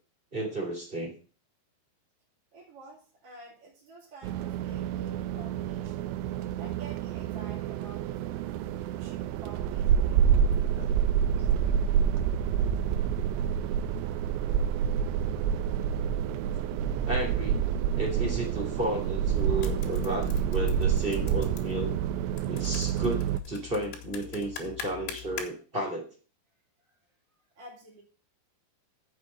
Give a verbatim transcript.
Interesting. It was, and it's those kind of creative combinations that get me excited about pushing the boundaries a bit. I agree. It's easy to fall into a rut with the same old meal. It's good to try new things and challenge your palate. Absolutely.